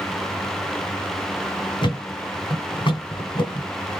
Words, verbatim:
(no speech)